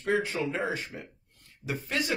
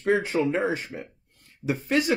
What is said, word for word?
spiritual nourishment. The physical